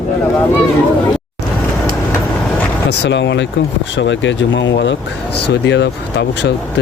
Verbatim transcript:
আসসালামু আলাইকুম, সবাইকে জুমা মুবারক। সৌদি আরব তাবুক শহরে